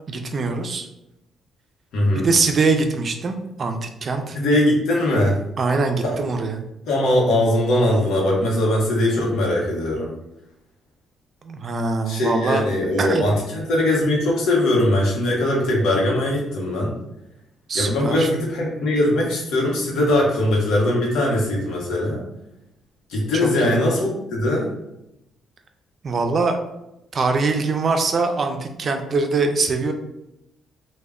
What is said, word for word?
gitmiyoruz. Hı hı. Bir de Side'ye gitmiştim. Antik kent. Side'ye gittin mi? Aynen gittim Ta- oraya. Tam ağ- ağzımdan aldın ha. Bak mesela ben Side'yi çok merak ediyorum. Ha, Şey valla yani o antik kentleri gezmeyi çok seviyorum ben. Şimdiye kadar bir tek Bergama'ya gittim ben. Ya ben bu yaz süper. gidip hepsini gezmek istiyorum. Side de aklımdakilerden bir tanesiydi mesela. Gittiniz Çok yani iyi. nasıl Side? Valla tarihi ilgin varsa antik kentleri de seviyorum.